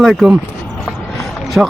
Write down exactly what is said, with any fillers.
আসসালামু আলাইকুম।